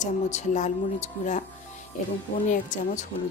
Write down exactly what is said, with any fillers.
চামচ লাল মরিচ গুঁড়া এবং পৌনে এক চামচ হলুদ